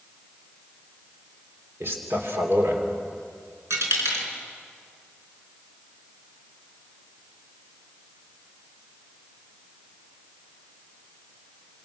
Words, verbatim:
Estafadora.